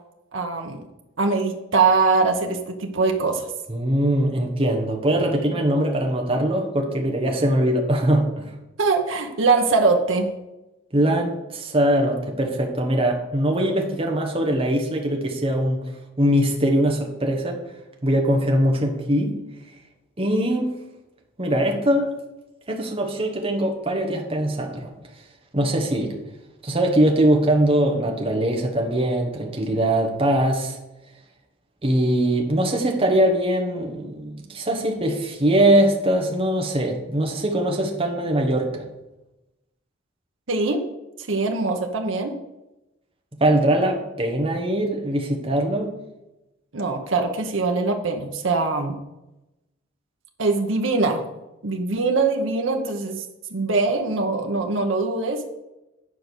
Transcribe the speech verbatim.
a, a meditar, a hacer este tipo de cosas. Mm, entiendo. ¿Puedes repetirme el nombre para anotarlo? Porque mira, ya se me olvidó. Lanzarote. Lanzarote, perfecto. Mira, no voy a investigar más sobre la isla, quiero que sea un, un misterio, una sorpresa. Voy a confiar mucho en ti. Y mira, esto, esta es una opción que tengo varios días pensándolo. No sé si ir. Tú sabes que yo estoy buscando naturaleza también, tranquilidad, paz. Y no sé si estaría bien, quizás ir de fiestas, no, no sé. No sé si conoces Palma de Mallorca. Sí, sí, hermosa también. ¿Valdrá la pena ir, visitarlo? No, claro que sí vale la pena. O sea, es divina, divina, divina. Entonces, ve, no, no, no lo dudes.